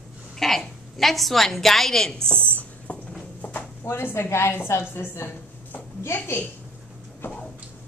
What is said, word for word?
Okay, next one, guidance. What is the guidance subsystem? Gifty.